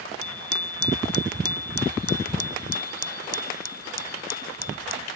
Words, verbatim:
(no speech)